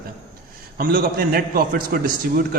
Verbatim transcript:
हम लोग अपने नेट प्रॉफिट्स को डिस्ट्रीब्यूट